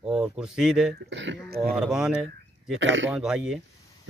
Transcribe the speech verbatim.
और कुर्सीद है और अरबान है, ये चार पांच भाई हैं।